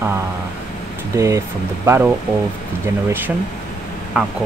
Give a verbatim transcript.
uh, today from the Battle of the Generation, Uncle